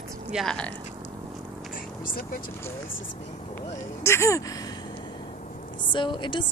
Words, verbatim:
Yeah. You're so much a boy, it's just being polite. So it just